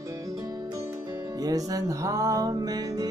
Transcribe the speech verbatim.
Yes, and how many